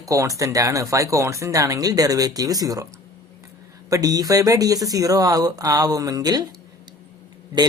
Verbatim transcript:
Constant ആണ്. Five constant ആണെങ്കിൽ derivative zero. ഇപ്പൊ D five by D S zero ആവുമെങ്കിൽ